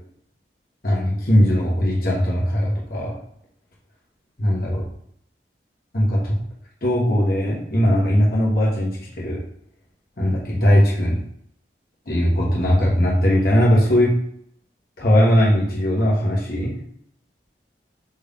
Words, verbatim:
何近所のおじちゃんとの会話とか、なんだろう。なんかと、不登校で、今なんか田舎のおばあちゃんに来てる、なんだっけ、大地君っていう子と仲良くなったりみたいな、なんかそういうたわいもない日常の話